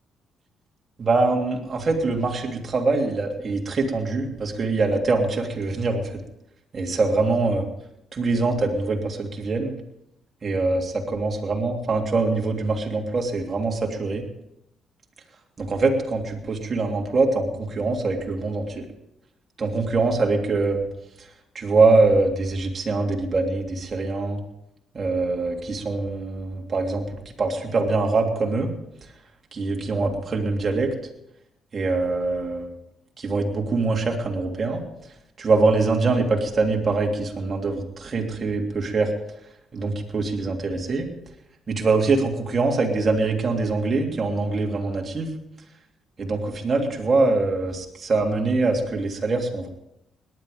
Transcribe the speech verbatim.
Bah, en fait, le marché du travail, il, a- il est très tendu parce qu'il y a la terre entière qui veut venir, en fait. Et ça, vraiment, euh, tous les ans, tu as de nouvelles personnes qui viennent. Et euh, ça commence vraiment, enfin, tu vois, au niveau du marché de l'emploi, c'est vraiment saturé. Donc, en fait, quand tu postules un emploi, tu es en concurrence avec le monde entier. Tu es en concurrence avec, euh, tu vois, euh, des Égyptiens, des Libanais, des Syriens, euh, qui sont, par exemple, qui parlent super bien arabe comme eux, qui, qui ont à peu près le même dialecte et euh, qui vont être beaucoup moins chers qu'un Européen. Tu vas avoir les Indiens, les Pakistanais, pareil, qui sont une main-d'œuvre très très peu chère, donc qui peut aussi les intéresser. Mais tu vas aussi être en concurrence avec des Américains, des Anglais, qui ont un anglais vraiment natif. Et donc au final, tu vois, euh, ça a mené à ce que les salaires sont